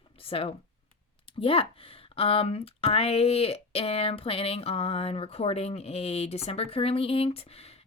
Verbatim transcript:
So yeah, um, I am planning on recording a December Currently Inked,